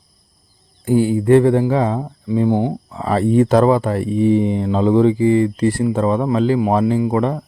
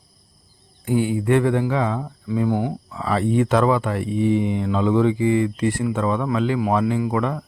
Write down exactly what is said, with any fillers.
ఈ ఇదే విధంగా మేము ఈ తర్వాత ఈ నలుగురికి తీసిన తర్వాత మళ్ళీ మార్నింగ్ కూడా